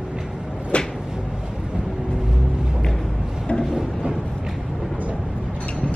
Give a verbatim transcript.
(no speech)